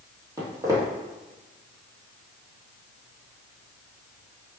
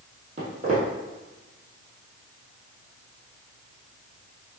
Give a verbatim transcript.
(no speech)